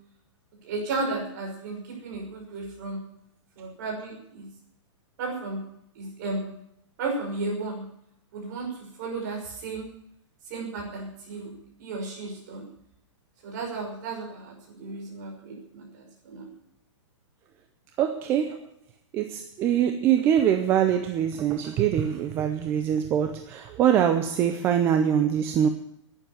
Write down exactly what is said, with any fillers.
Okay, a child that has been keeping a good grade from for probably is probably from is um probably from year one would want to follow that same same pattern till he or she is done. So that's how that's what I have to the reason why grade matters for now. Okay. It's you, you gave a valid reasons. You gave a, a valid reasons, but what I would say finally on this note